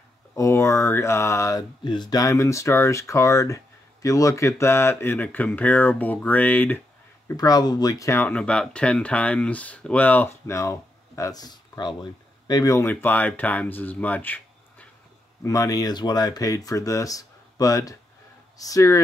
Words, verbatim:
or uh, his Diamond Stars card. If you look at that in a comparable grade, you're probably counting about ten times. Well, no, that's probably maybe only five times as much money as what I paid for this. But seriously,